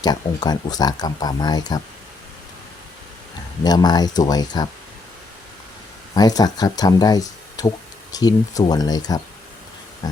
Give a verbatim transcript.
จากองค์การอุตสาหกรรมป่าไม้ครับเนื้อไม้สวยครับไม้สักครับทำได้ทุกชิ้นส่วนเลยครับ